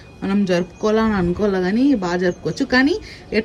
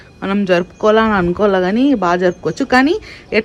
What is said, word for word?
మనం జరుపుకోవాలని అనుకోవాలి కానీ బాగా జరుపుకోవచ్చు. కానీ